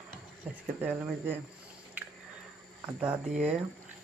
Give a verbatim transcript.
আজকে দেখালাম এই যে আদা দিয়ে